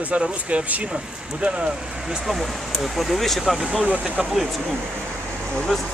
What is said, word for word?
Зараз руська община буде на міському кладовищі там відновлювати каплицю.